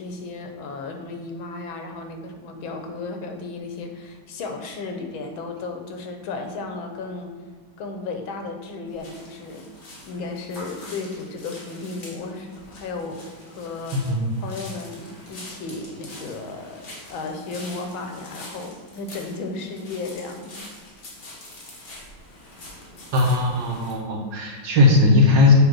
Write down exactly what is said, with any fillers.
一些呃什么姨妈呀，然后那个什么表哥表弟那些小事里边，都都就是转向了更更伟大的志愿，就是应该是对付这个伏地魔，还有和朋友们一起那个呃学魔法呀，然后再拯救世界这样。哦，确实一开始。